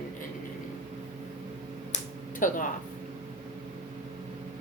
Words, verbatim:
took off.